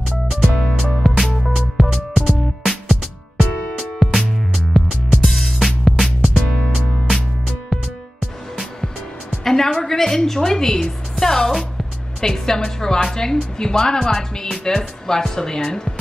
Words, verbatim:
And now we're gonna enjoy these. So, thanks so much for watching. If you wanna watch me eat this, watch till the end.